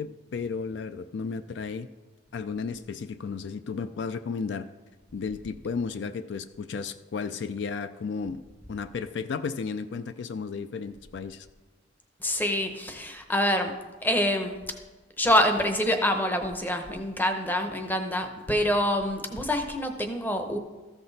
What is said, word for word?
pero la verdad no me atrae alguna en específico. No sé si tú me puedas recomendar del tipo de música que tú escuchas, cuál sería como una perfecta, pues teniendo en cuenta que somos de diferentes países. Sí, a ver, eh, yo en principio amo la música, me encanta, me encanta, pero mm, vos sabés que no tengo